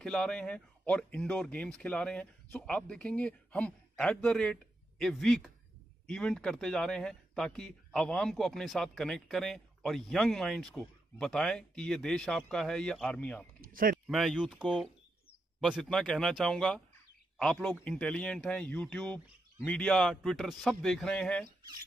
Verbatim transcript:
खिला रहे हैं और इंडोर गेम्स खिला रहे हैं। सो so, आप देखेंगे हम at the rate a week event करते जा रहे हैं ताकि आवाम को अपने साथ कनेक्ट करें और यंग माइंड्स को बताएं कि ये देश आपका है, ये आर्मी आपकी है। सर मैं यूथ को बस इतना कहना चाहूँगा, आप लोग इंटेलिजेंट हैं, यूट्यूब, मीडिया, ट्विटर सब देख रहे हैं,